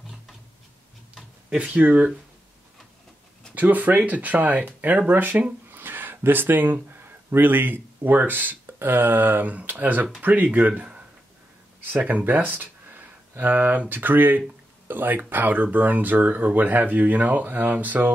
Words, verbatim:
If you're too afraid to try airbrushing, this thing really works um, as a pretty good second best um, to create like powder burns or, or what have you, you know. Um, so